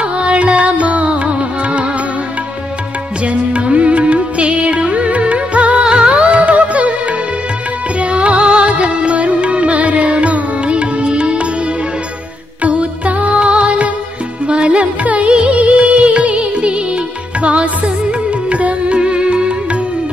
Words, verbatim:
जन्मं तेडुं भावुकं रागमर्मरमायि पूतालं वलं कैलेंदी वासन्दं